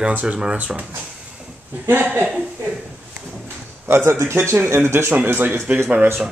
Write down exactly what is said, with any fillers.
Downstairs in my restaurant. uh, the kitchen and the dish room is like as big as my restaurant.